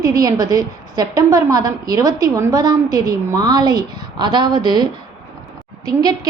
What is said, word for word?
திதி என்பது செப்டம்பர் மாதம் இருபத்தி ஒன்பதாம் தேதி மாலை, அதாவது திங்கட்கிழமை